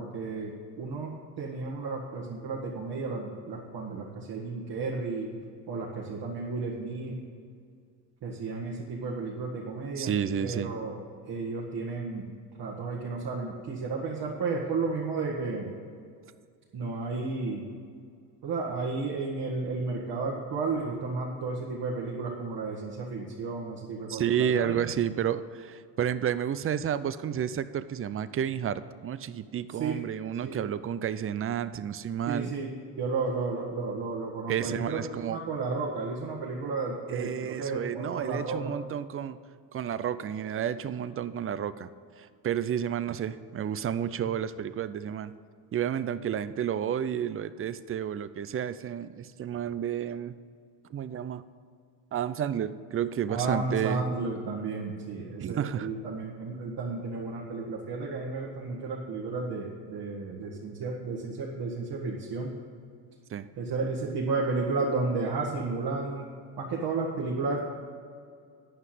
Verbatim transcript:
porque uno teníamos la, por ejemplo, las de comedia, las, las- cuando las que hacía Jim Carrey o las que hacía también Will Smith, que hacían ese tipo de películas de Sí, comedia, sí, sí. pero ellos tienen ratos ahí que no salen. Quisiera pensar, pues, es por lo mismo de que no hay, o sea, ahí en el, el mercado actual le gusta más todo ese tipo de películas como la de ciencia ficción, ese tipo de cosas. Tal Sí, algo así, vez, pero por ejemplo, a mí me gusta esa, vos conocés a este actor que se llama Kevin Hart, uno chiquitico, hombre, sí, uno que habló con sí, Kai Cenat, si no estoy sí, mal. sí, yo lo, lo, lo, lo, lo- lo conozco. Ese Él man creo es que hizo una como, con La Roca, él hizo una película que creo eso que es, fue no, con él ha La hecho un Roca. montón con, con La Roca, en general ha hecho un montón con La Roca. Pero sí, ese man, no sé, me gusta mucho las películas de ese man. Y obviamente, aunque la gente lo odie, lo deteste o lo que sea, ese, este man de, ¿cómo se llama? Adam Sandler, creo que es Adam bastante, Sandler también, sí, ese, él también, él también tiene buenas películas. Fíjate que a mí me gustan mucho las películas de, de, de ciencia, de ciencia, de ciencia ficción. sí, Ese, ese tipo de películas donde ajá, simulan, más que todas las películas